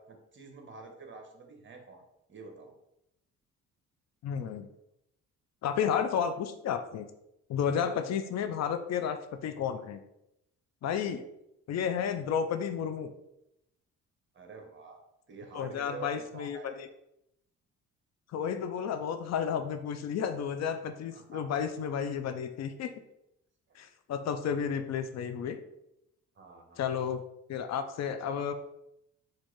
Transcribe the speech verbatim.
पच्चीस में भारत के राष्ट्रपति हैं कौन, ये बताओ। हम्म काफी हार्ड सवाल पूछ दिया आपने। दो हज़ार पच्चीस में भारत के राष्ट्रपति कौन हैं भाई? ये है द्रौपदी मुर्मू। अरे वाह, दो हज़ार बाईस में ये बनी। तो वही तो बोला, बहुत हार्ड आपने पूछ लिया। दो हज़ार पच्चीस बाईस में भाई ये बनी थी और तब से भी रिप्लेस नहीं हुए। हाँ चलो फिर आपसे अब